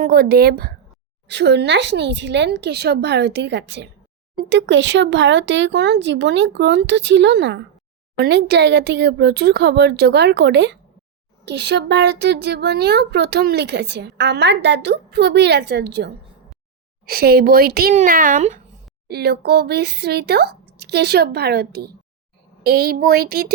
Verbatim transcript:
দেব সন্ন্যাস নিয়েছিলেন কেশব ভারতীর কাছে, কিন্তু কেশব ভারতীর কোনো জীবনী গ্রন্থ ছিল না। অনেক জায়গা থেকে প্রচুর খবর জোগাড় করে কেশব ভারতীর জীবনীও প্রথম লিখেছে আমার দাদু প্রবীর আচার্য। সেই বইটির নাম লোকবিস্মৃত কেশব ভারতী। এই বইটি